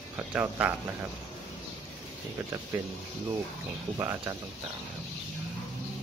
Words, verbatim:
พระเจ้าตากนะครับนี่ก็จะเป็นรูปของครูบาอาจารย์ต่างๆนะครับ